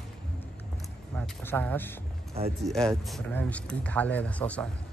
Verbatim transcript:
ما تسعاش عادي. برنامج جديد حلال soo socda.